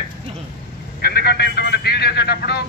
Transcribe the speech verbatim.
ఎందుకంటే ఇంతమంది డీల్ చేసేటప్పుడు